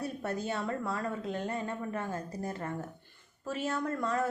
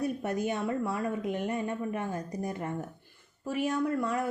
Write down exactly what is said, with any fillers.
அதில் பதியாமல் மாணவர்கள் எல்லாம் என்ன பண்ணுறாங்க, திணறாங்க. புரியாமல் மாணவர்கள்